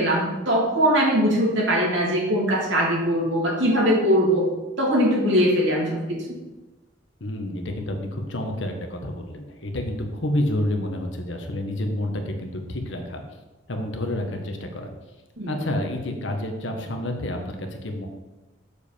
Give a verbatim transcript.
পেলাম, তখন আমি বুঝে উঠতে পারি না যে কোন কাজটা আগে করব বা কিভাবে করব। তখন একটু গুলিয়ে ফেলি আমি সবকিছু। হুম, এটা কিন্তু আপনি খুব চমৎকার একটা কথা বললেন। এটা কিন্তু খুবই জরুরি মনে হচ্ছে যে আসলে নিজের মনটাকে কিন্তু ঠিক রাখা এবং ধরে রাখার চেষ্টা করা। হুম। আচ্ছা, এই যে কাজের চাপ সামলাতে আপনার কাছে কি ম